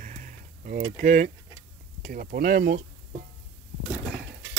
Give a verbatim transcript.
Ok, que la ponemos.